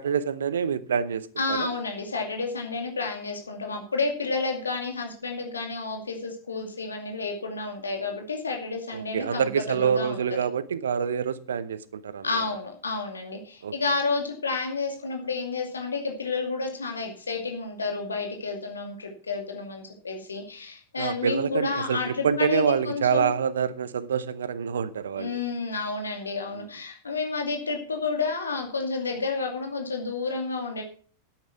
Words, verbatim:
Saturday, సండేనే మీరు plan ఆ! జేసుకుంటారా? అవునండి. Saturday, సండేనే plan జేసుకుంటాం. అప్పుడే పిల్లలకి గాని, హస్బెండ్‌కి గాని ఆఫీసు, స్కూల్స్ ఇవన్నీ లేకుండా ఉంటాయి గాబట్టి సాటర్‌డే, ఓకే. సండేనే అందరికి సెలవు కంఫర్టబుల్‌గా రోజులు ఉంటది. గాబట్టి ఇంకా అదే రోజు ప్లాన్ జేసుకుంటారనమాట. అవును. అవునండి. ఇక ఓకే. ఆ రోజు ప్లాన్ జేసుకున్నప్పుడు ఏం జేస్తామంటే, ఇక పిల్లలు గూడా చాలా ఎక్సైటింగుంటారు. బయటికెళ్తున్నాం, ట్రిప్‌కెళ్తున్నాం అని చెప్పేసి. ఆ! ఆహ్, మేము గూడా పిల్లలకంటే అసలు ఆ ట్రిప్ అంటేనే ట్రిప్పనేది వాళ్ళకి చాలా కొంచెం ఆహ్లాదకరంగా, సంతోషకరంగా ఉంటారు వాళ్ళు. హ్మ్. అవునండి. అవును. హ్మ్. మేమది ట్రిప్ గూడా కొంచెం దగ్గర గాకుండా కొంచెం దూరంగా ఉండే